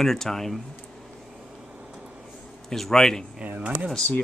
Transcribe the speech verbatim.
wintertime is writing, and I'm gonna see